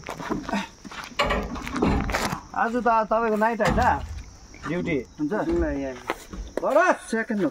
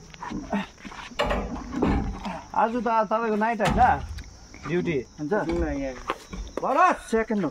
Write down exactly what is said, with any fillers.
आज त तपाईँको नाइट होइन ड्युटी हुन्छ गर सेकेन्ड